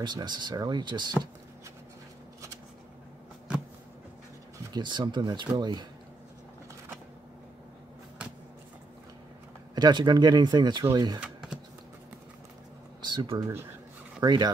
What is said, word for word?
necessarily, just get something that's really, I doubt you're going to get anything that's really super great out